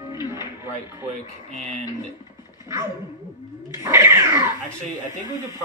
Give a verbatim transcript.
right quick and actually I think we could probably